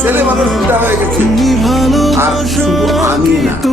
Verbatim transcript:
ছেলে মানুষ দুটা হয়ে গেছে, আর শুধু আমি না।